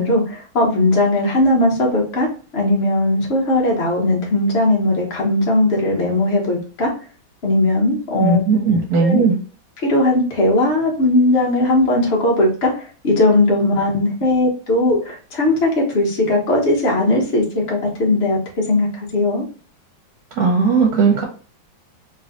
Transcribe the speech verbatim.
로 어 문장을 하나만 써 볼까? 아니면 소설에 나오는 등장인물의 감정들을 메모해 볼까? 아니면 어 음 네. 오늘 필요한 대화 문장을 한번 적어 볼까? 이 정도만 해도 창작의 불씨가 꺼지지 않을 수 있을 것 같은데 어떻게 생각하세요? 아 그러니까